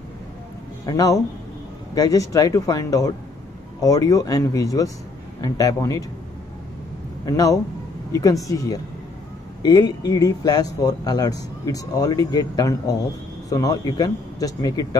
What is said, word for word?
And now guys, just try to find out audio and visuals and tap on it. And now you can see here L E D flash for alerts, it's already get turned off. So now you can just make it turn